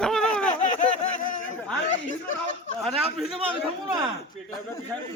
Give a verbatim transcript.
थांबा थांबा अरे आपण